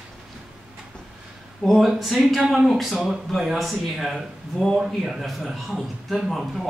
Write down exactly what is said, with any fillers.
Och sen kan man också börja se här, vad är det för halter man pratar om.